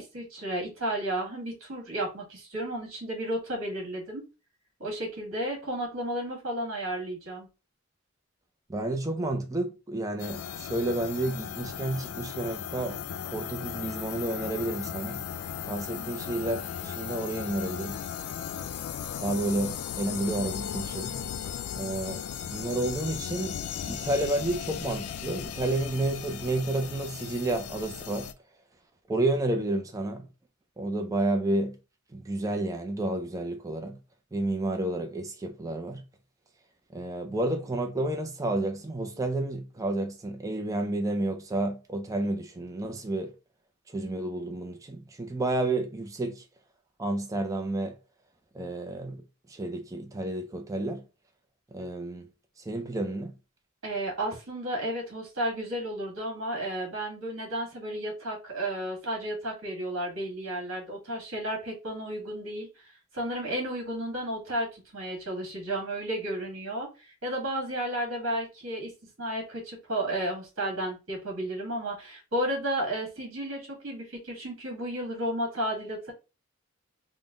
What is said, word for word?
İsviçre, İtalya bir tur yapmak istiyorum. Onun için de bir rota belirledim. O şekilde konaklamalarımı falan ayarlayacağım. Bence çok mantıklı. Yani şöyle bence gitmişken çıkmışken hatta Portekiz Lizbon'u da önerebilirim sana. Bahsettiğim şehirler dışında oraya önerebilirim. Daha böyle eğlenceli var gittiğim şey. Ee, bunlar olduğum için İtalya bence çok mantıklı. İtalya'nın güney, güney tarafında Sicilya adası var. Orayı önerebilirim sana. O da baya bir güzel yani doğal güzellik olarak ve mimari olarak eski yapılar var. Ee, bu arada konaklamayı nasıl sağlayacaksın? Hostelde mi kalacaksın? Airbnb'de mi yoksa otel mi düşündün? Nasıl bir çözüm yolu buldun bunun için? Çünkü bayağı bir yüksek Amsterdam ve e, şeydeki İtalya'daki oteller. Ee, senin planın ne? Ee, aslında evet hostel güzel olurdu ama e, ben böyle nedense böyle yatak e, sadece yatak veriyorlar belli yerlerde. O tarz şeyler pek bana uygun değil. Sanırım en uygunundan otel tutmaya çalışacağım öyle görünüyor. Ya da bazı yerlerde belki istisnaya kaçıp ho- e, hostelden yapabilirim ama bu arada e, Sicilya çok iyi bir fikir çünkü bu yıl Roma tadilatı